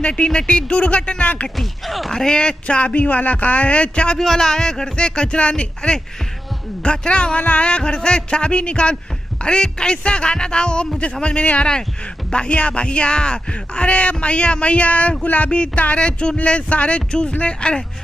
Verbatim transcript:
नटी नटी दुर्घटना घटी। अरे चाबी वाला कहाँ है? चाबी वाला आया घर से कचरा नि अरे कचरा वाला आया घर से चाबी निकाल। अरे कैसा गाना था वो, मुझे समझ में नहीं आ रहा है। भैया भैया, अरे मैया मैया, गुलाबी तारे चुन ले सारे चूस ले। अरे